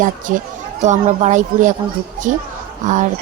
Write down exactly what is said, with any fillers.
যাচ্ছে। তো আমরা বারুইপুরে এখন ঢুকছি আর